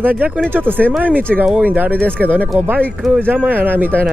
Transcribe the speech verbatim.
逆にちょっと狭い道が多いんであれですけどね、こうバイク邪魔やなみたいな